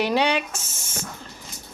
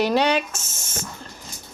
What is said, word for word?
Okay, next.